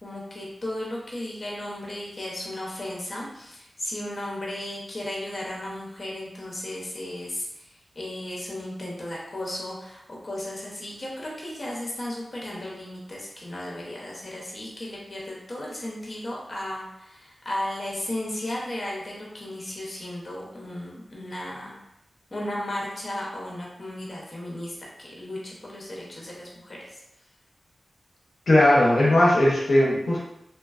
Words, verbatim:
como que todo lo que diga el hombre ya es una ofensa. Si un hombre quiere ayudar a una mujer, entonces es, eh, es un intento de acoso o cosas así. Yo creo que ya se están superando límites que no debería de ser así, que le pierde todo el sentido a, a la esencia real de lo que inició siendo un- una, una marcha o una comunidad feminista que luche por los derechos de las mujeres. Claro, es más, este,